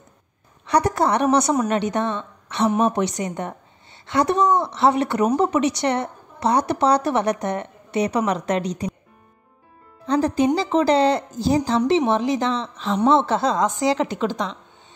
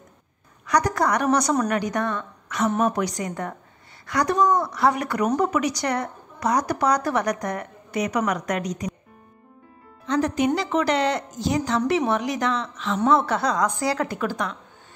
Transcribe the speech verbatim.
அதுக்கு ஆறு மாதம் முன்னாடி தான் அம்மா போய் சேர்ந்தா. அதுவும் அவளுக்கு ரொம்ப பிடிச்ச பார்த்து பார்த்து வளர்த்த வேப்ப மரத்தை அடி தின் அந்த தின்ன கூட என் தம்பி முரளி தான் அம்மாவுக்காக ஆசையாக கட்டி கொடுத்தான்.